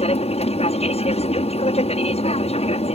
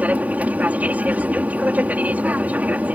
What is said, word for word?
Sarebbe più che fase genesi del studio, ti comincia a dire, grazie.